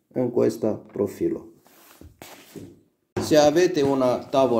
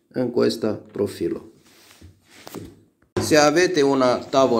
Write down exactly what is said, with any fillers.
în questo profilo. Se avete una tavola